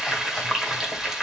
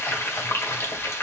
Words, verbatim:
(no speech)